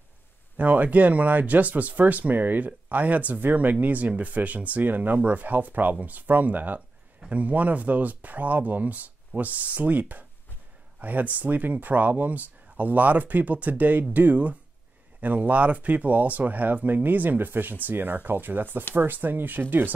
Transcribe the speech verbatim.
Now again, when I just was first married, I had severe magnesium deficiency and a number of health problems from that. And one of those problems was sleep. I had sleeping problems. A lot of people today do, and a lot of people also have magnesium deficiency in our culture. That's the first thing you should do.